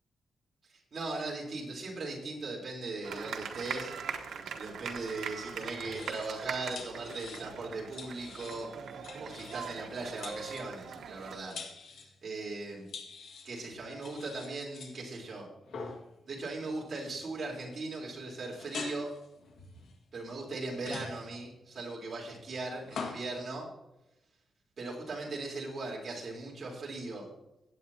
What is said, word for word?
No, no es distinto, siempre es distinto, depende de dónde estés, depende de si tenés que trabajar, tomarte el transporte público o si estás en la playa de vacaciones, la verdad. Eh, qué sé yo, a mí me gusta también, qué sé yo. De hecho, a mí me gusta el sur argentino, que suele ser frío, pero me gusta ir en verano a mí, salvo que vaya a esquiar en invierno. Pero justamente en ese lugar que hace mucho frío